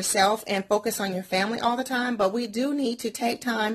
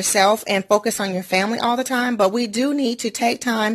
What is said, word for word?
yourself and focus on your family all the time, but we do need to take time